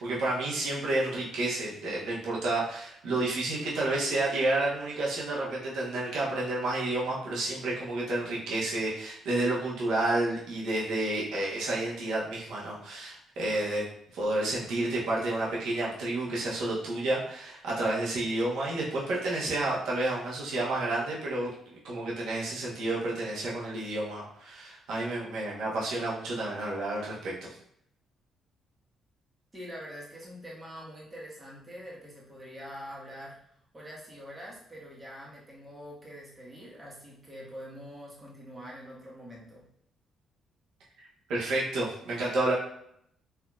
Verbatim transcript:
porque para mí siempre enriquece, eh, no importa lo difícil que tal vez sea llegar a la comunicación, de repente tener que aprender más idiomas, pero siempre es como que te enriquece desde lo cultural y desde eh, esa identidad misma, ¿no? Eh, de poder sentirte parte de una pequeña tribu que sea solo tuya a través de ese idioma, y después pertenecer a, tal vez a una sociedad más grande, pero como que tenés ese sentido de pertenencia con el idioma. A mí me, me, me apasiona mucho también hablar al respecto. Sí, la verdad es que es un tema muy interesante del que se podría hablar horas y horas, pero ya me tengo que despedir, así que podemos continuar en otro momento. Perfecto, me encantó hablar.